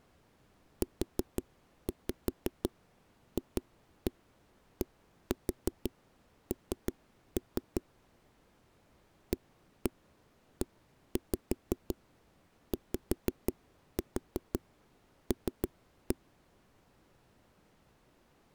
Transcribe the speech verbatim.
(no speech)